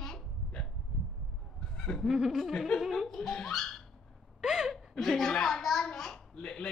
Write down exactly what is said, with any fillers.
เลขอะไรเลข